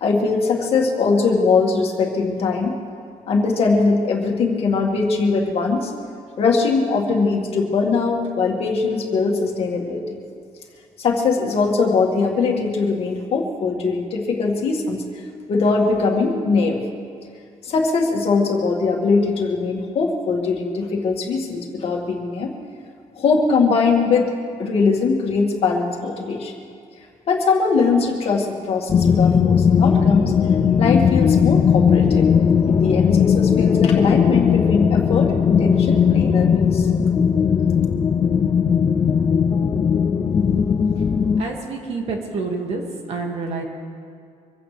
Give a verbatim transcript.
I feel success also involves respecting time, understanding that everything cannot be achieved at once. Rushing often leads to burnout, while patience builds sustainability. Success is also about the ability to remain hopeful during difficult seasons without becoming naive. Success is also about the ability to remain hopeful during difficult seasons without being naive. Hope combined with realism creates balanced motivation. When someone learns to trust the process without forcing outcomes, life feels more cooperative. In the end, success feels like alignment between effort, intention, and inner peace. As we keep exploring this, I am realizing